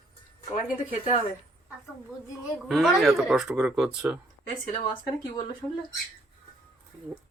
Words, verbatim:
তোমার কিন্তু খেতে হবে। এত বুদ্ধি নিয়ে ঘুম পাড়াই এত কষ্ট করে করছো। এই ছেলে মাঝখানে কি বললো শুনলে?